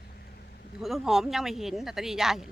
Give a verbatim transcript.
ต้นหอมยังไม่เห็นแต่ตอนนี้ย่าเห็น